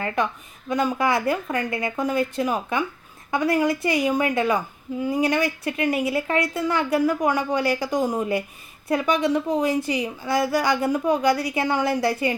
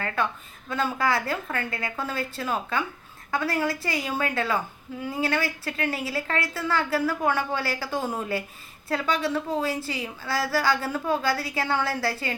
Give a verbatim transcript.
കേട്ടോ. അപ്പോൾ നമുക്ക് ആദ്യം ഫ്രണ്ടിനൊക്കെ ഒന്ന് വെച്ച് നോക്കാം. അപ്പോൾ നിങ്ങൾ ചെയ്യുമ്പോൾ ഉണ്ടല്ലോ, ഇങ്ങനെ വെച്ചിട്ടുണ്ടെങ്കിൽ കഴുത്തുനിന്ന് അകന്ന് പോണ പോലെയൊക്കെ തോന്നൂലേ, ചിലപ്പോൾ അകന്ന് പോവുകയും ചെയ്യും. അതായത് അകന്ന് പോകാതിരിക്കാൻ നമ്മൾ എന്താ ചെയ്യേണ്ടത്,